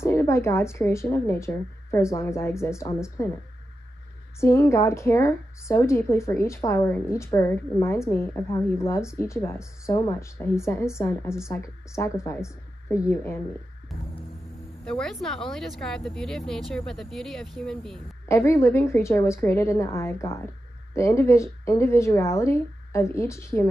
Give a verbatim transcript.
fascinated by God's creation of nature for as long as I exist on this planet. Seeing God care so deeply for each flower and each bird reminds me of how he loves each of us so much that he sent his son as a sac- sacrifice for you and me. The words not only describe the beauty of nature, but the beauty of human beings. Every living creature was created in the eye of God. The individ- individuality of each human